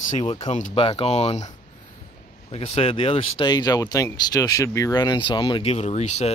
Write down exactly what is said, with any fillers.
see what comes back on. Like I said, the other stage I would think still should be running, so I'm going to give it a reset.